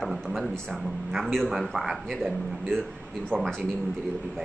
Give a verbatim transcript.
teman-teman bisa mengambil manfaatnya dan mengambil informasi ini menjadi lebih baik.